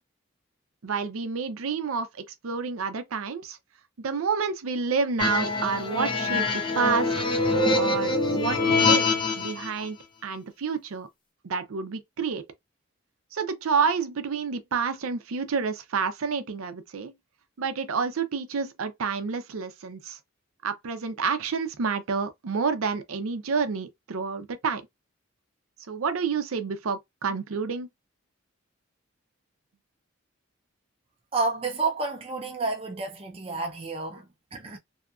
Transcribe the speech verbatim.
While we may dream of exploring other times, the moments we live now are what shape the past or what we leave behind and the future that would we create. So the choice between the past and future is fascinating, I would say, but it also teaches a timeless lessons. Our present actions matter more than any journey throughout the time. So what do you say before concluding? Uh, before concluding, I would definitely add here